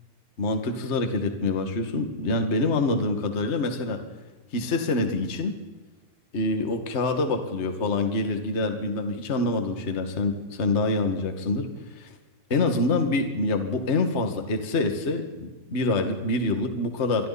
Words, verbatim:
mantıksız hareket etmeye başlıyorsun. Yani benim anladığım kadarıyla mesela hisse senedi için e, o kağıda bakılıyor falan, gelir gider bilmem ne. Hiç anlamadığım şeyler, sen sen daha iyi anlayacaksındır. En azından bir, ya bu en fazla etse etse bir aylık, bir yıllık bu kadar